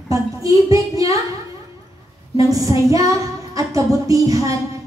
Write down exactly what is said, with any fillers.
Pag-ibig niya ng saya at kabutihan